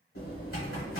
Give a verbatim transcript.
(no speech)